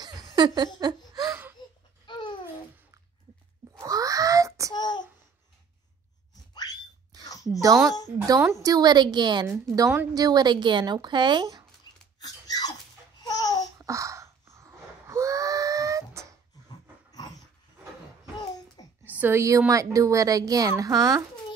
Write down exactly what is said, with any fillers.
What? Don't don't do it again. Don't do it again, okay? What? So you might do it again, huh?